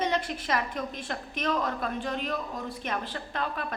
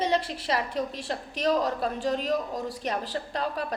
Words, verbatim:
अलग शिक्षार्थियों की शक्तियों और कमजोरियों और उसकी आवश्यकताओं का